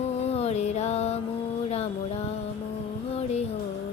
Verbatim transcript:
Hare Ram Ram Ram Hare Hare.